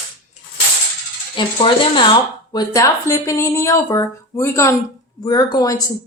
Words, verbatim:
and pour them out without flipping any over. We're going, we're going to